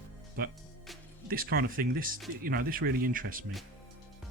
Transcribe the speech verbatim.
But this kind of thing, this you know, this really interests me.